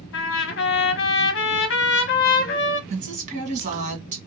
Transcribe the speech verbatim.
Princess Peridesant